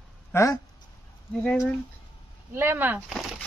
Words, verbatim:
हैं ले माँ